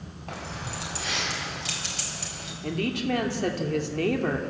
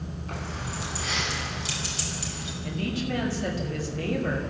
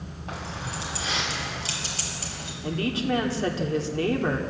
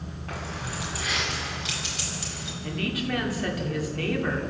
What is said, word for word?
And each man said to his neighbor,